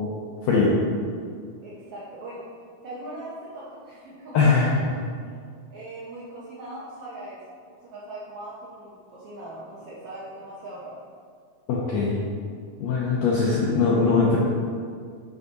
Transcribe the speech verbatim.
frío. Exacto. Bueno, si alguna vez te toca comer eh, muy cocinado, sabe a eso. O sea, sabe como a atún cocinado, no sé, sabe demasiado raro. Ok, bueno, entonces no, no me